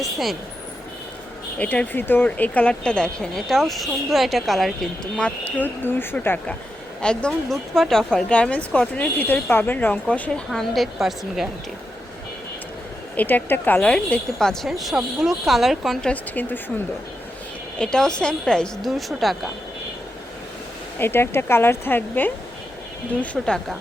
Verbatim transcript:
Same এটার ভিতর এই কালারটা দেখেন, এটাও সুন্দর একটা কালার, কিন্তু মাত্র দুশো টাকা, একদম লুটপাট অফার। গার্মেন্টস কটনের ভিতরে পাবেন রং কষের হান্ড্রেড পার্সেন্ট গ্যারান্টি। এটা একটা কালার দেখতে পাচ্ছেন, সবগুলো কালার কন্ট্রাস্ট কিন্তু সুন্দর। এটাও সেম প্রাইস দুশো টাকা। এটা একটা কালার থাকবে দুশো টাকা।